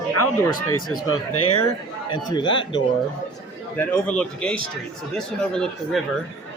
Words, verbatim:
outdoor spaces both there and through that door that overlooked Gay Street. So this one overlooked the river,